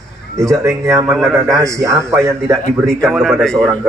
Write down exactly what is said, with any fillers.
Tidak ada yang nyaman lagagasi apa yang tidak diberikan kepada seorang